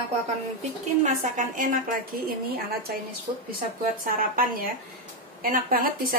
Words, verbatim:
Aku akan bikin masakan enak lagi, ini ala Chinese food, bisa buat sarapan ya. Enak banget, bisa